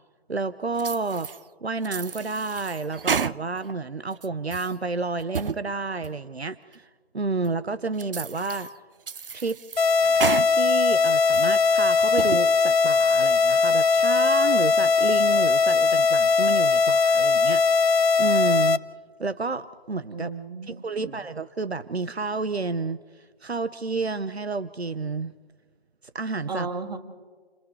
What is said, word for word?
แล้วก็ว่ายน้ำก็ได้แล้วก็แบบว่าเหมือนเอาห่วงยางไปลอยเล่นก็ได้อะไรอย่างเงี้ยอืมแล้วก็จะมีแบบว่าทริปที่เอ่อสามารถพาเข้าไปดูสัตว์ป่าอะไรอย่างเงี้ยค่ะแบบช้างหรือสัตว์ลิงหรือสัตว์ต่างๆที่มันอยู่ในป่าอะไรอย่างเงี้ยอืมแล้วก็เหมือนกับที่คุรี่ไปเลยก็คือแบบมีข้าวเย็นข้าวเที่ยงให้เรากินอาหารอ๋อ สั่ง